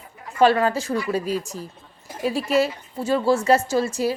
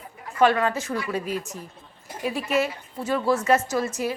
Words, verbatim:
ফল বানাতে শুরু করে দিয়েছি। এদিকে পুজোর গোছগাছ চলছে।